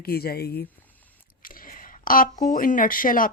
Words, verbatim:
की जाएगी। आपको इन नटशेल आप